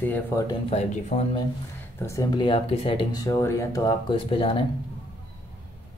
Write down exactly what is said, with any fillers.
है fourteen five G phone में। तो सिंपली आपकी सेटिंग शो हो रही है, तो आपको इस पे जाना है।